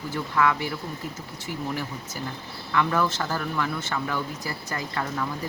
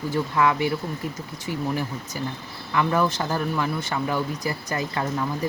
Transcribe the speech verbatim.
পুজো ভাব এরকম কিন্তু কিছুই মনে হচ্ছে না। আমরাও সাধারণ মানুষ, আমরাও বিচার চাই, কারণ আমাদের